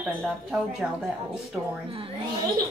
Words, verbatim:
And I've told y'all that little story.